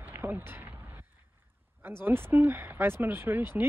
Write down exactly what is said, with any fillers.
Und ansonsten weiß man natürlich nicht,